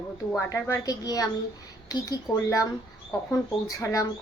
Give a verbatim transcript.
তো ওয়াটার পার্কে গিয়ে আমি কি কি করলাম, কখন পৌঁছালাম,